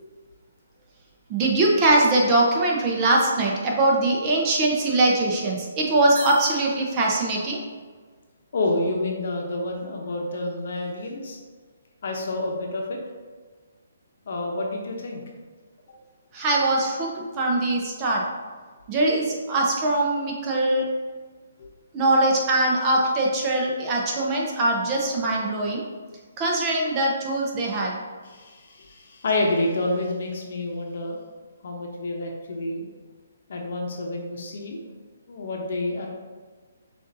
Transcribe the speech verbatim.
Did you catch the documentary last night about the ancient civilizations? It was absolutely fascinating. Oh, you mean the, the one about the Mayans? I saw a bit of it. Uh, what did you think? I was hooked from the start. There is astronomical knowledge and architectural achievements are just mind blowing, considering the tools they had. I agree. It always makes me wonder how much we have actually advanced when you see what they are